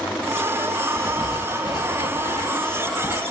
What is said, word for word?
(no speech)